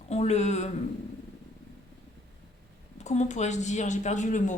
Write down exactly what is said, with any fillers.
on le... Comment pourrais-je dire? J'ai perdu le mot.